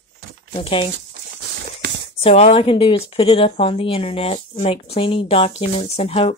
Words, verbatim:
Okay? So all I can do is put it up on the internet, make plenty documents, and hope